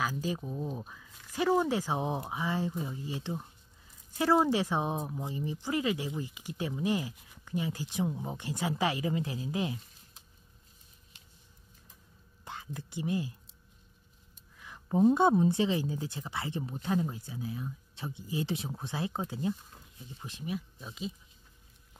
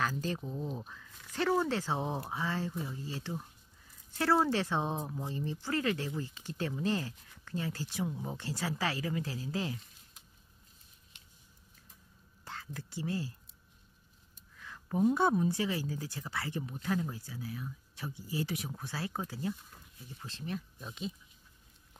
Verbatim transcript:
안 되고 새로운 데서 아이고 여기 얘도 새로운 데서 뭐 이미 뿌리를 내고 있기 때문에 그냥 대충 뭐 괜찮다 이러면 되는데 딱 느낌에 뭔가 문제가 있는데 제가 발견 못하는 거 있잖아요. 저기 얘도 좀 고사했거든요. 여기 보시면 여기